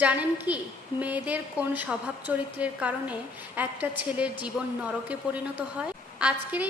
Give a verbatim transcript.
জানেন কি মেয়েদের কোন স্বভাব চরিত্রের কারণে একটা ছেলের জীবন নরকে পরিণত হয়? আজকের এই